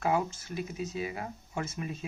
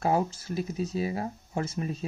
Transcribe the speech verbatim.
काउट्स लिख दीजिएगा और इसमें लिखिए